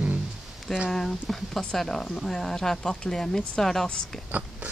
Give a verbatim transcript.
Mm. Det passer da, når jeg er her på atelieret mitt, så er det aske. Ja.